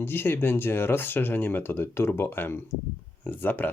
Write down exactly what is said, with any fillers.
Dzisiaj będzie rozszerzenie metody Turbo M. Zapraszam.